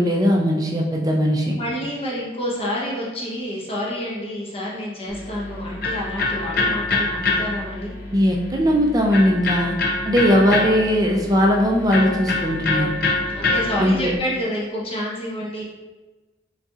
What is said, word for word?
లేదు ఆ మనిషి, ఆ పెద్ద మనిషి. మళ్ళీ మరి ఇంకోసారి వచ్చి సారీ అండి ఈసారి నేను చేస్తాను అంటే అలాంటి వాళ్ళ మాటలు నమ్ముతారా మళ్ళీ? ఎక్కడ నమ్ముతామండి ఇంకా. అంటే ఎవరి స్వార్థం వాళ్ళు చూసుకుంటున్నారు. అదే సారీ అంతే. చెప్పాడు గదా! ఇంకొక ఛాన్స్ ఇవ్వండి.